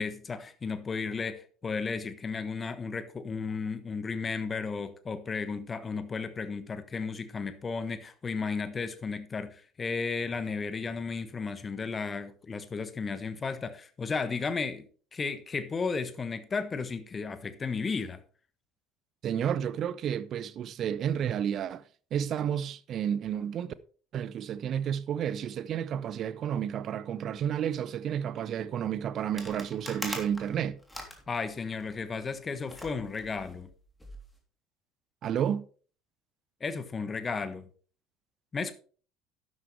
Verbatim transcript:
esta y no puedo irle, poderle decir que me haga una, un, un, un remember o, o, pregunta, o no poderle preguntar qué música me pone, o imagínate desconectar eh, la nevera y ya no me da información de la, las cosas que me hacen falta. O sea, dígame qué, qué puedo desconectar pero sin que afecte mi vida. Señor, yo creo que pues usted en realidad estamos en, en un punto en el que usted tiene que escoger. Si usted tiene capacidad económica para comprarse una Alexa, usted tiene capacidad económica para mejorar su servicio de internet. Ay, señor, lo que pasa es que eso fue un regalo. ¿Aló? Eso fue un regalo. ¿Me escucha?